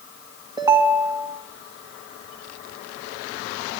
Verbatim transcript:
(no speech)